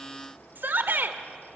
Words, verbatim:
Stop it!